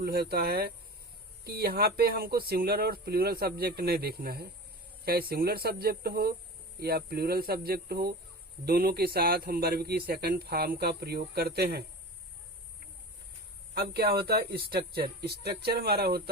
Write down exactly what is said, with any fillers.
होता है कि यहाँ पे हमको सिंगुलर और प्लूरल सब्जेक्ट नहीं देखना है, चाहे सिंगुलर सब्जेक्ट हो या प्लूरल सब्जेक्ट हो, दोनों के साथ हम वर्ब की सेकंड फॉर्म का प्रयोग करते हैं। अब क्या होता है स्ट्रक्चर। स्ट्रक्चर हमारा होता